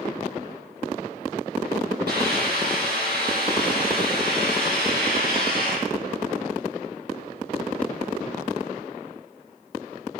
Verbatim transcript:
(no speech)